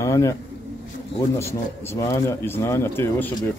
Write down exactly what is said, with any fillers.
znanja, odnosno zvanja i znanja te osobe